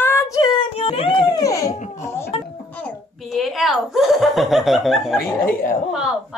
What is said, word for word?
ยืนอยู่นี่ B A L B A L